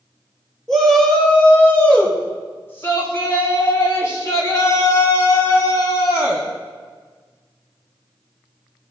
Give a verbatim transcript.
Woo! Sophie Sugar!